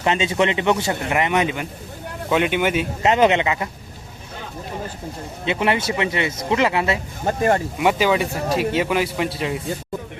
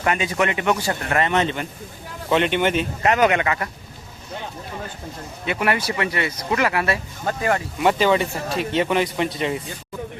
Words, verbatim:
कांद्याची क्वालिटी बघू शकता, ड्राय माली पण क्वालिटीमध्ये. काय भाव गेला काका? एकोणावीसशे पंचेचाळीस. कुठला कांदा आहे? मत्तेवाडी. मत्तेवाडीचा. ठीक, एकोणावीस पंचेचाळीस.